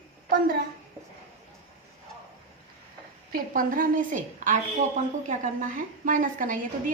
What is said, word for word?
पंद्रह। फिर पंद्रह में से आठ को अपन को क्या करना है, माइनस करना है। ये तो दिया